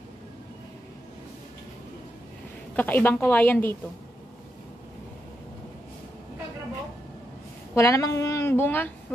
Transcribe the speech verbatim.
Kakaibang kawayan dito. Wala namang bunga.